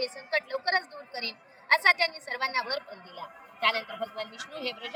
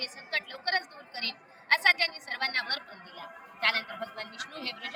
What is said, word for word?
हे संकट लवकरच दूर करेन असा त्यांनी सर्वांना वर पण दिला. त्यानंतर भगवान विष्णू हे